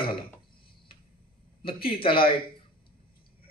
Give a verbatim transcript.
नक्की त्याला एक